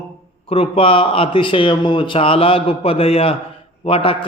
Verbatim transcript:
కృప, అతిశయము, చాలా గొప్పదయ్యా. వాట